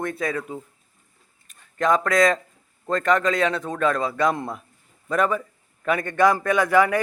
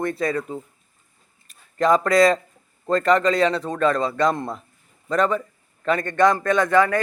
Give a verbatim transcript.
વિચાર્યું હતું કે આપણે કોઈ કાગળિયા નથી ઉડાડવા ગામમાં, બરાબર? કારણ કે ગામ પહેલાં જાણ